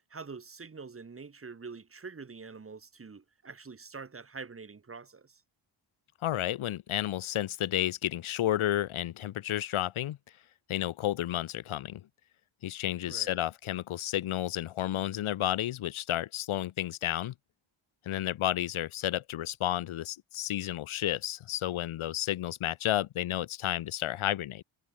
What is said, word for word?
how those signals in nature really trigger the animals to actually start that hibernating process. All right, when animals sense the days getting shorter and temperatures dropping, they know colder months are coming. These changes set Right. off chemical signals and hormones in their bodies, which start slowing things down. And then their bodies are set up to respond to the s- seasonal shifts. So when those signals match up, they know it's time to start hibernating.